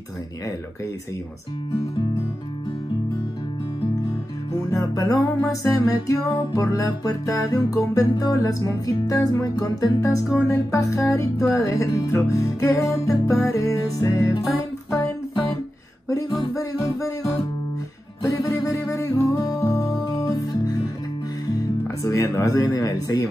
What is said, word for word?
de nivel, ok, seguimos. Una paloma se metió por la puerta de un convento, las monjitas muy contentas con el pajarito adentro. ¿Qué te parece? Fine, fine, fine. Very good, very good, very good. Very, very, very, very good. Va subiendo, va subiendo nivel, seguimos.